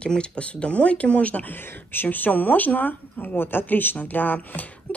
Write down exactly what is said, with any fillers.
мыть посудомойки можно. В общем, все можно. Вот, отлично для...